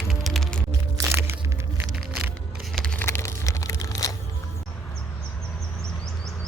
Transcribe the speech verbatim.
(no speech)